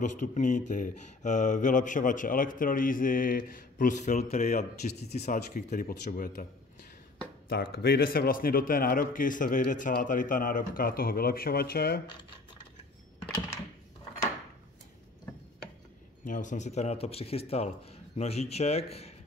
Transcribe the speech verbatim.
dostupný ty vylepšovače elektrolýzy plus filtry a čistící sáčky, které potřebujete. Tak, vejde se vlastně do té nádobky, se vejde celá tady ta nádobka toho vylepšovače. Já jsem si tady na to přichystal nožíček.